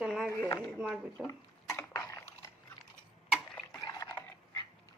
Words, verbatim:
ಚೆನ್ನಾಗಿ ಇದು ಮಾಡಿಬಿಟ್ಟು